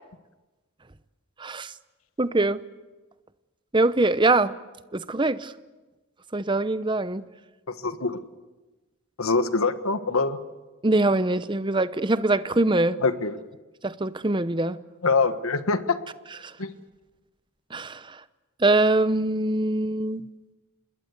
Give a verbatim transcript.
Okay. Ja, okay, ja, ist korrekt. Was soll ich dagegen sagen? Hast du das gut? Hast du das gesagt noch, oder? Ne, habe ich nicht. Ich habe gesagt ich habe gesagt Krümel. Okay. Ich dachte Krümel wieder. Ja, okay. Ähm